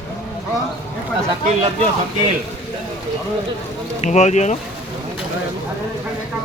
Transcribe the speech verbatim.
શકીલ લખજો શકીલ ભાવજી એનો